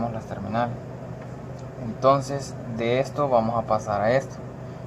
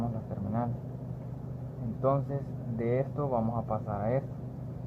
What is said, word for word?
las terminales. Entonces de esto vamos a pasar a esto.